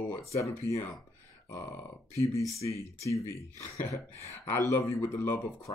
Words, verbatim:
at seven p m Uh, P B C T V. I love you with the love of Christ.